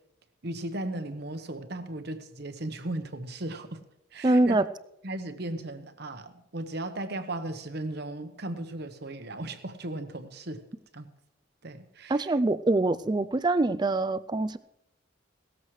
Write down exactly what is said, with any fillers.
与其在那里摸索，我大不如就直接先去问同事好了。真的开始变成啊，我只要大概花个十分钟看不出个所以然，我就要去问同事这样子。对，而且我我我不知道你的公司